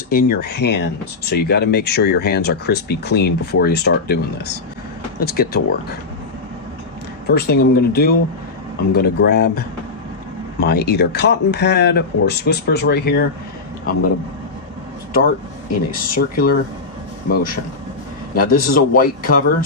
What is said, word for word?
in your hands, so you got to make sure your hands are crispy clean before you start doing this. Let's get to work. First thing I'm going to do, I'm going to grab my either cotton pad or Swisspers right here. I'm going to start in a circular motion. Now this is a white cover,